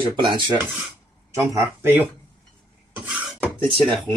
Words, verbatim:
是不难吃，装盘备用。再切点红。